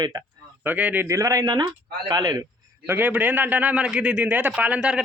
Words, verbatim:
okay delivery అయిందన్నా కాలేదు okay ఇప్పుడు ఏంటంటే మనకి ఇది దీని అయితే పాలెం తరగతి